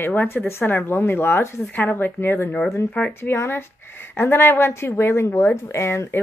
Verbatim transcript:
I went to the Son of Lonely Lodge, which is kind of like near the northern part, to be honest. And then I went to Wailing Woods, and it